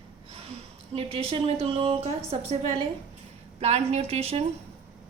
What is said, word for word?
nutrition में तुम लोगों का सबसे पहले प्लांट न्यूट्रिशन,